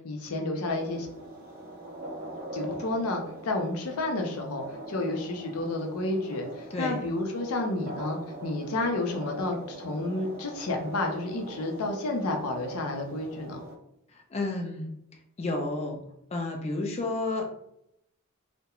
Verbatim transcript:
以前留下来一些习比如说呢，在我们吃饭的时候就有许许多多的规矩。那比对。如说像你呢，你家有什么到从之前吧，就是一直到现在保留下来的规矩呢？嗯，有，呃，比如说